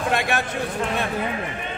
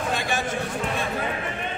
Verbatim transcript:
I got you.